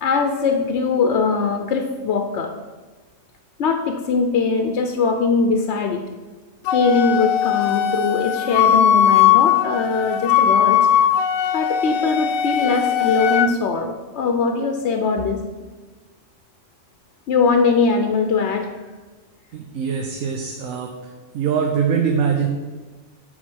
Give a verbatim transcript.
as I grew a Griff Walker, not fixing pain, just walking beside it. Healing would come through a shared moment, not uh, just words, but people would feel less alone in sorrow. Oh, what do you say about this? You want any animal to add? Yes, yes. Uh, your vivid imagine